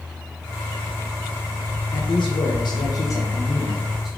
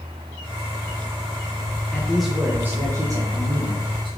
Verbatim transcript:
At these words, Rajita and Nina